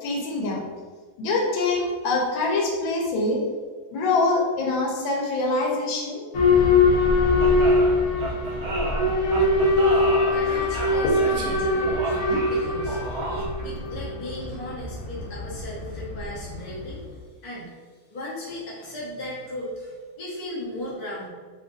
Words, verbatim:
facing them. Do you think uh, courage plays a role in our self-realization? I think it because it, like being honest with ourselves requires bravery, and once we accept that truth, we feel more grounded.